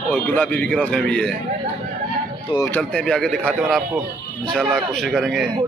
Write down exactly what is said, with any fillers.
और गुलाबी भी क्रॉस में भी है। तो चलते हैं भी आगे दिखाते हैं और आपको इंशाल्लाह कोशिश करेंगे